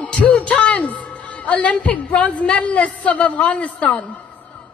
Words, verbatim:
two times Olympic bronze medalists of Afghanistan.